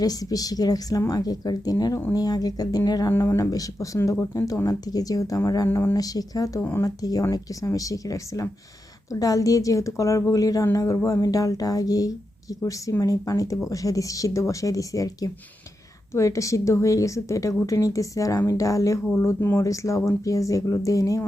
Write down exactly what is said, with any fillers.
Recipe শিখে রাখছিলাম আগেকার দিনের। উনি আগেকার দিনের রান্নাবান্না বেশি পছন্দ করতেন, তো ওনার থেকে যেহেতু আমার রান্নাবান্না শেখা, তো ওনার থেকে অনেক কিছু আমি শিখে রাখছিলাম। তো ডাল দিয়ে যেহেতু কলার বগলি রান্না করব, আমি ডালটা আগেই কী করছি মানে পানিতে বসাই দিছি, সিদ্ধ বসাই দিছি আর কি। তো এটা সিদ্ধ হয়ে গেছে, তো এটা ঘুটে নিতেছি। আর আমি ডালে হলুদ, মরিচ, লবণ, পেঁয়াজ এগুলো দিয়ে নিই।